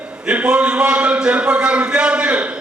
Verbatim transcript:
ഇപ്പോൾ യുവാക്കൾ, ചെറുപ്പക്കാർ, വിദ്യാർത്ഥികൾ